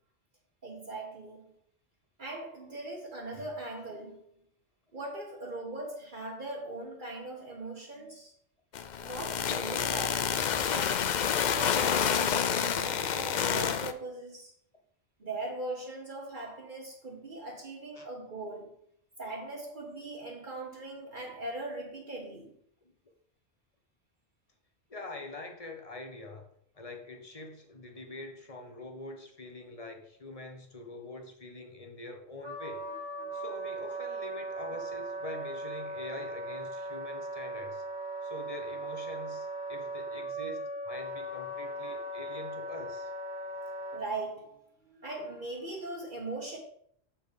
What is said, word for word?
Exactly. And there is another angle. What if robots have their own kind of emotions? Not human kind, purposes. Their versions of happiness could be achieving a goal. Sadness could be encountering an error repeatedly. Yeah, I like that idea. I like it shifts the debate from robots feeling like humans to robots feeling in their own way. So we often limit ourselves by measuring A I against human standards. So their emotions, if they exist, might be completely alien to us. Right. And maybe those emotions